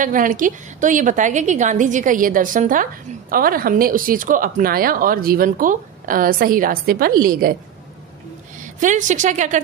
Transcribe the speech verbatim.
ग्रहण की, तो ये बताया गया कि गांधी जी का ये दर्शन था और हमने उस चीज को अपनाया और जीवन को आ, सही रास्ते पर ले गए। फिर शिक्षा क्या करती